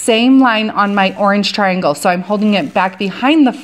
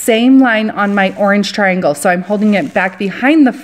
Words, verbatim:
Same line on my orange triangle. So I'm holding it back behind the